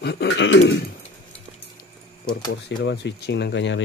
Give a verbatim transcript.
four four zero one switching ng kanyang